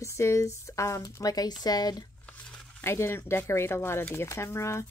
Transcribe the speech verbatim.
This is, um, like I said, I didn't decorate a lot of the ephemera.